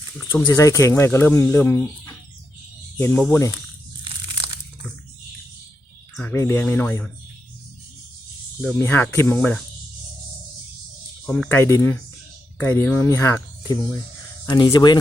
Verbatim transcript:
ซุ่มสีใส่เข่งไว้ก็เริ่มเริ่มเห็นบ่บุนี่หากแดงๆหน่อยๆเริ่มมีหากทิ่มลงไปแล้วเพราะมันไกลดินไกลดินมันมีหากทิ่มลงไปอันนี้จะเป็น